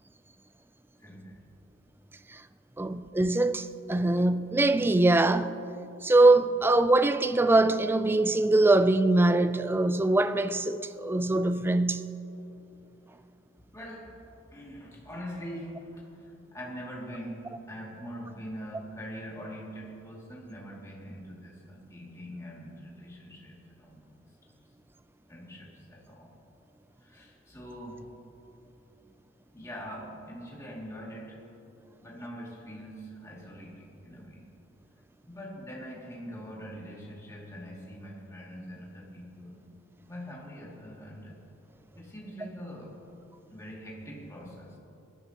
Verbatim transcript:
Oh, is it? Uh, maybe, yeah. So, uh, what do you think about you know being single or being married? Uh, so, what makes it uh, so different? Well, honestly, I've never been, I've more of been a career oriented person, never been into this uh, dating and relationships and all those friendships at all. So, yeah, initially I enjoyed it, but now it feels isolating in a way. But then I think about our relationships and I see my friends and other people, my family as well, and it seems like a very hectic process.